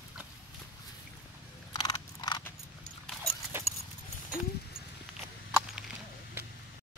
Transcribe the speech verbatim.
(no speech)